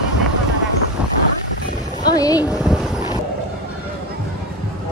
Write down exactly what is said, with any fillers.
Oh, yay.